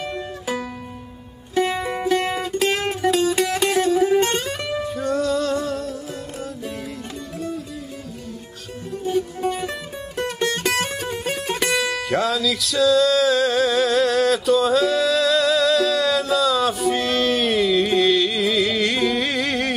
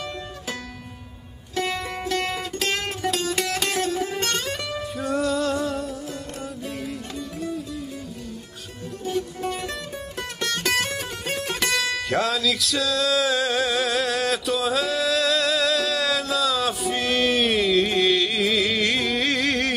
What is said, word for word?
κι άνοιξε το ένα φύλλο